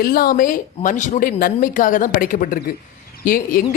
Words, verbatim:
எல்லாமே மனுஷனுடைய நன்மைக்காக தான் படைக்கப்பட்டிருக்கு. எங்க